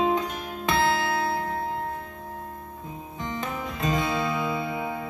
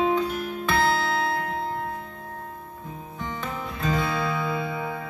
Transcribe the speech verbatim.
(no speech)